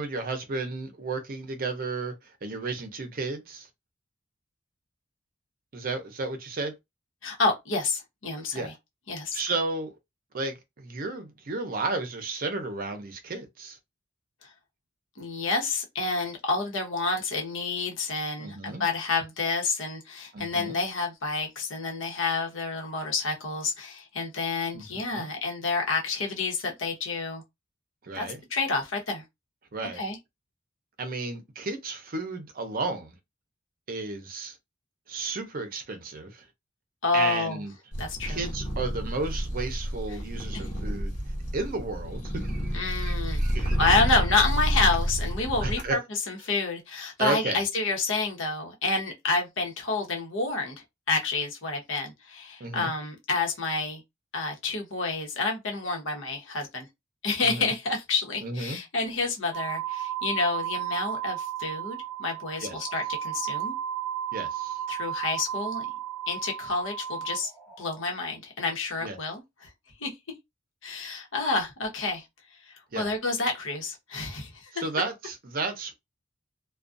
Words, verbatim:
and your husband working together and you're raising two kids? Is that is that what you said? Oh, yes. Yeah, I'm Yeah. sorry. Yes. So, like, your your lives are centered around these kids. Yes, and all of their wants and needs, and I've Mhm. gotta have this, and and then Mhm. they have bikes, and then they have their little motorcycles, and then Mhm. yeah, and their activities that they do. That's Right. the trade-off right there. Right. Okay. I mean, kids' food alone is super expensive, Oh, and that's true. kids are the most wasteful users of food in the world. Mm, I don't know, not in my house, and we will repurpose some food, but I I Okay. see what you're saying, though, and I've been told and warned, actually, is what I've been, Mhm. um, as my, uh, two boys and I've been warned by my husband, Mhm. actually, Mhm. and his mother, you know, the amount of food my boys will Yes. start to consume Yes. through high school into college will just blow my mind, and I'm sure it Yes. will. Ah, okay. Well, Yeah. there goes that cruise. So that's that's